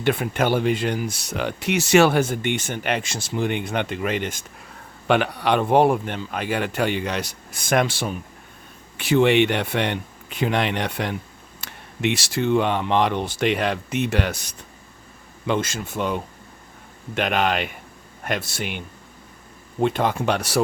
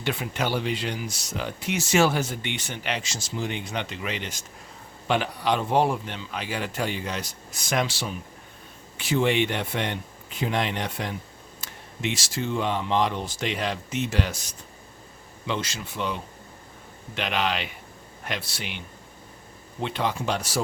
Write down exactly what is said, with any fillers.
different televisions. Uh, T C L has a decent action smoothing. It's not the greatest, but out of all of them, I gotta tell you guys, Samsung Q eight F N, Q nine F N, these two uh, models, they have the best motion flow that I have seen. We're talking about a so